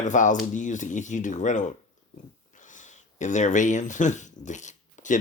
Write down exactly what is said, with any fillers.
the files would use to get you to get rid of their van.